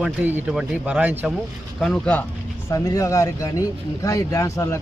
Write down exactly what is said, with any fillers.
ఇటువంటి ఇటువంటి బరాయించము కనుక సమీర గారికి కానీ ఇంకా ఈ డాన్సర్లకు